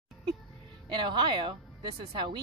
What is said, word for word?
In Ohio, this is how we